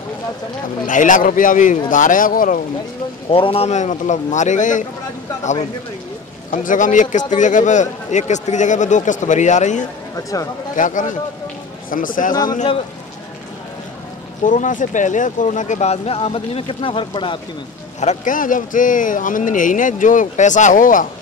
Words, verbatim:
ढाई लाख रुपया अभी उधार है और कोरोना में मतलब मारे गए। अब कम से कम एक किस्त की जगह पे एक किस्त की जगह पे दो किस्त भरी जा रही हैं। अच्छा, क्या करें, समस्या है सामने। मतलब कोरोना से पहले और कोरोना के बाद में आमदनी में कितना फर्क पड़ा आपकी में? फर्क क्या है, जब से आमदनी है ही नहीं, जो पैसा हो